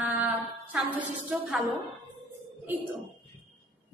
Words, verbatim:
শান্তশিষ্ট, ভালো, এই তো।